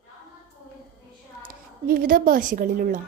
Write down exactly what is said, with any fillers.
വിവിധ ഭാഷകളിലുള്ള